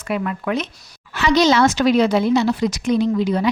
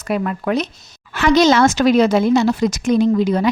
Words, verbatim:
Subscribe ಮಾಡ್ಕೊಳ್ಳಿ. ಹಾಗೆ last ವಿಡಿಯೋದಲ್ಲಿ ನಾನು ಫ್ರಿಡ್ಜ್ ಕ್ಲೀನಿಂಗ್ ವಿಡಿಯೋನ